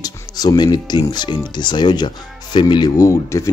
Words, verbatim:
so many things, and the Sayoja family will definitely